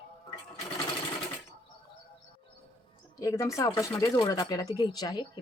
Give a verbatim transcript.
एकदम सावकाशमध्ये जोडत आपल्याला ती घ्यायची आहे.